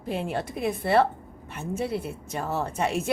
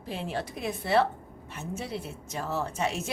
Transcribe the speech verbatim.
표현이 어떻게 됐어요? 반절이 됐죠. 자, 이제